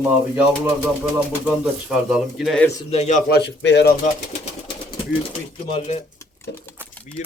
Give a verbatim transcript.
Abi yavrulardan falan buradan da çıkartalım. Yine Ersin'den yaklaşık bir herhalde büyük bir ihtimalle bir